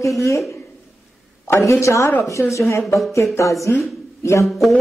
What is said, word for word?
के लिए। और ये चार ऑप्शंस जो है वक्त के काजी या कोर्ट